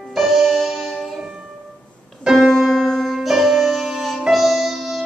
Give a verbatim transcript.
(no speech)